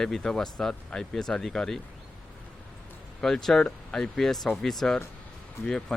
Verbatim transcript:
इथं बसतात I P S अधिकारी, cultured I P S officer, V F